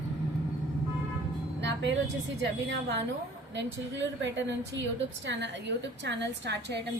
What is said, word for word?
నా పేరు వచ్చేసి జబీనా బాను. నేను చిలుకలూరుపేట నుంచి YouTube channel YouTube channel start చేయడం